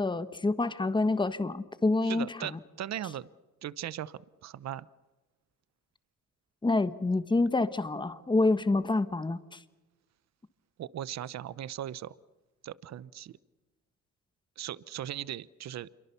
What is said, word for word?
呃，菊花茶跟那个什么蒲公是的，但英茶，但那样的就见效很很慢。那已经在涨了，我有什么办法呢？我我想想，我给你搜一搜的喷剂。首首先你得就是